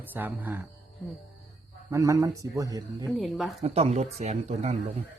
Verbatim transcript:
สามห้ามันมันมันสิบ่เห็นเด้มันเห็นบ่มันต้องลดแสงตัวนั้นลง